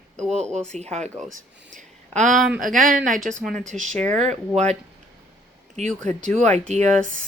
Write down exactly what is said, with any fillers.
we'll we'll see how it goes. Um, again, I just wanted to share what you could do, ideas,